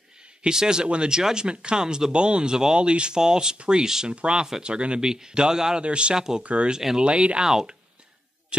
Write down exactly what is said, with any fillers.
He says that when the judgment comes, the bones of all these false priests and prophets are going to be dug out of their sepulchres and laid out